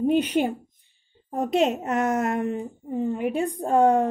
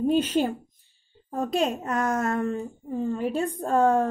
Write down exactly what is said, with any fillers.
magnesium. Okay, um, it is uh,